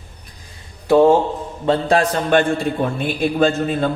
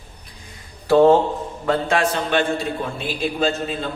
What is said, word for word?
તો બનતા સમબાજુ ત્રિકોણની એક બાજુની